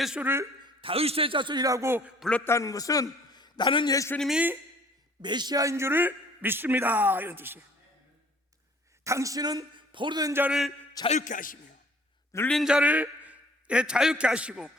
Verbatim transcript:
예수를 다윗의 자손이라고 불렀다는 것은 나는 예수님이 메시아인 줄을 믿습니다, 이런 뜻이에요. 당신은 포로된 자를 자유케 하시며 눌린 자를 자유케 하시고